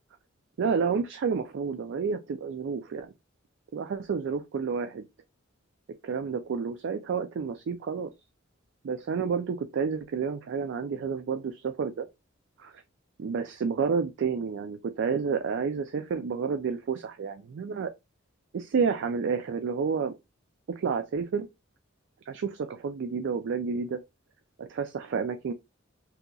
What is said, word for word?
لا لا، هو مفيش حاجة مفروضة، هي بتبقى ظروف يعني، بتبقى حسب ظروف كل واحد. الكلام ده كله ساعتها وقت النصيب خلاص. بس أنا برضو كنت عايز أكلمك في حاجة، أنا عندي هدف برضو السفر ده، بس بغرض تاني يعني. كنت عايز عايز أسافر بغرض الفسح يعني، إن أنا السياحة من الآخر، اللي هو أطلع أسافر، أشوف ثقافات جديدة وبلاد جديدة، أتفسح في أماكن